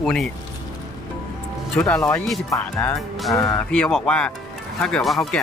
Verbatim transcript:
อูนี่ชุดละร้อยยี่สิบบาทนะอ่าพี่เขาบอกว่าถ้าเกิดว่าเขาแกะ